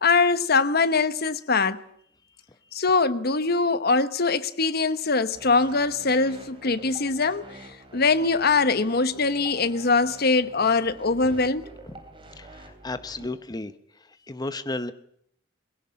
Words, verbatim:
or someone else's path. So, do you also experience a stronger self criticism when you are emotionally exhausted or overwhelmed? Absolutely. Emotional